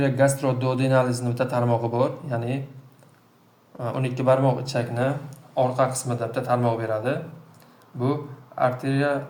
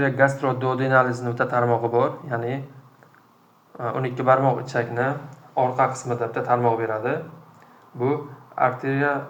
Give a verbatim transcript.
Gastroduodenalizning bitta tarmog'i bor, ya'ni o'n ikki barmoq ichakni orqa qismida bitta tarmoq beradi. Bu arteriya